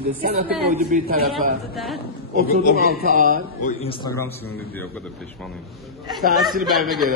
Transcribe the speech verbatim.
Sənəti qoydu bir tərəfə, oturdum altı ay. O Instagram silindi deyə o qədər peşmanıyım. Sənə silməyinə görə.